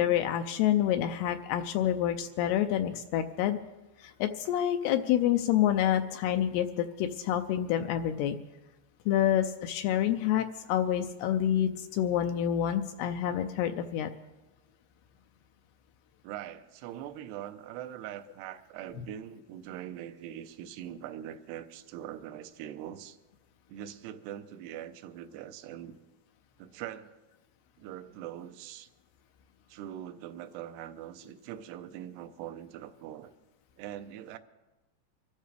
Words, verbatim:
The reaction when a hack actually works better than expected. It's like uh, giving someone a tiny gift that keeps helping them every day. Plus, sharing hacks always leads to one new ones I haven't heard of yet. Right. So moving on, another life hack I've been enjoying lately is using binder clips to organize cables. You just clip them to the edge of your desk and the thread your clothes through the metal handles. It keeps everything from falling to the floor. And it